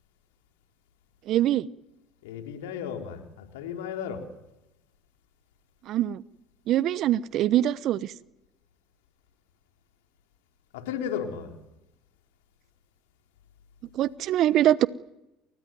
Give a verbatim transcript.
エビ。エビだよ、お前。当たり前だろ。あの、指じゃなくてエビだそうです。当たり前だろ、お前。こっちのエビだと